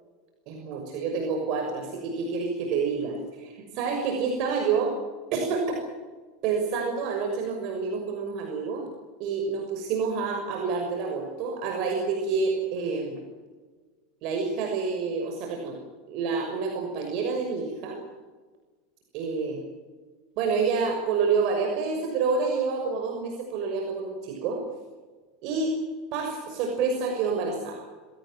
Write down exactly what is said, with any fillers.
Es mucho, yo tengo cuatro, así que ¿qué quieres que te diga? ¿Sabes que aquí estaba yo pensando, anoche nos reunimos con unos amigos y nos pusimos a hablar del aborto a raíz de que eh, la hija de, o sea, perdón, la, una compañera de mi hija, eh, bueno, ella pololeó varias veces, pero ahora lleva como dos meses pololeando con un chico y, paz, sorpresa, quedó embarazada.